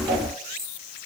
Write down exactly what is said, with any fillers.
(no speech)